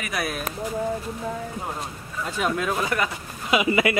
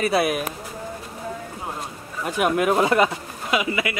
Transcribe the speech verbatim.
था ये। अच्छा मेरे को लगा नहीं नहीं